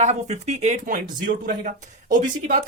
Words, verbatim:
है वो अट्ठावन पॉइंट ज़ीरो टू रहेगा। ओबीसी की बात